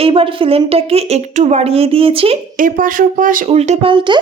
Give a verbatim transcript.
এবার ফ্লেমটাকে একটু বাড়িয়ে দিয়েছি, এপাশ ওপাশ উল্টে পাল্টে